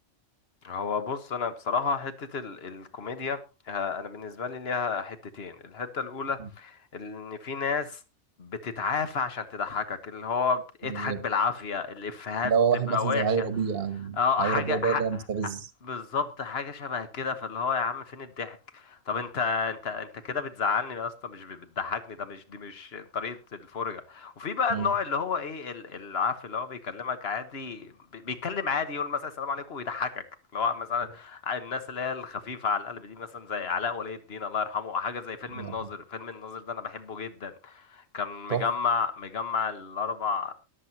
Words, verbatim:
هو بص، انا بصراحه حته ال الكوميديا، ها، انا بالنسبه لي ليها حتتين. الحته الاولى ان في ناس بتتعافى عشان تضحكك، اللي هو اضحك بالظبط. بالعافيه، الافيهات لو واحد تبقى مثلا زي علي وحشه. ربيع، اه، علي ربيع حاجه ده ده ح... مستفز. بالظبط، حاجه شبه كده. فاللي هو يا عم فين الضحك؟ طب انت انت انت كده بتزعلني يا اسطى، مش بتضحكني. ده مش دي مش طريقه الفرجه. وفي بقى النوع مم. اللي هو ايه، ال- العافي، اللي هو بيكلمك عادي، بي- بيتكلم عادي، يقول مثلا السلام عليكم ويضحكك، اللي هو مثلا الناس اللي هي الخفيفه على القلب دي، مثلا زي علاء ولي الدين الله يرحمه، أو حاجه زي فيلم الناظر. فيلم الناظر ده انا بحبه جدا. كان تحفة. مجمع مجمع الاربع